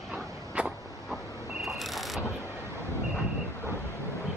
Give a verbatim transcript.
(no speech)